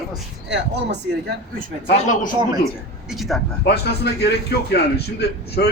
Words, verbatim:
Yani olması gereken üç metre, takla kuşu on budur. Metre. İki takla. Başkasına gerek yok yani. Şimdi şöyle